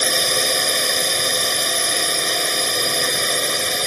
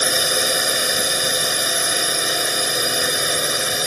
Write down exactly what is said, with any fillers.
(no speech)